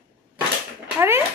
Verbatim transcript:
আরে